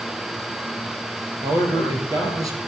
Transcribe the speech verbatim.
However, if God was